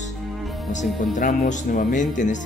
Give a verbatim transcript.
Nos encontramos nuevamente en este